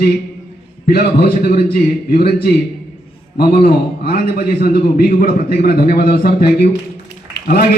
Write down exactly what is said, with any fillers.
పిల్లల భవిష్యత్తు గురించి వివరించి మమ్మల్ని ఆనందింపజేసినందుకు మీకు కూడా ప్రత్యేకమైన ధన్యవాదాలు సార్. Thank you. అలాగే